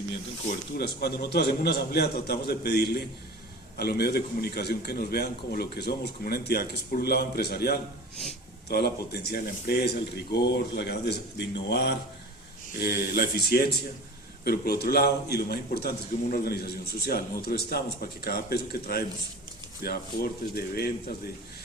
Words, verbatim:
en coberturas. Cuando nosotros hacemos una asamblea tratamos de pedirle a los medios de comunicación que nos vean como lo que somos, como una entidad que es por un lado empresarial, toda la potencia de la empresa, el rigor, las ganas de, de innovar, eh, la eficiencia, pero por otro lado, y lo más importante, es como una organización social. Nosotros estamos para que cada peso que traemos, de aportes, de ventas, de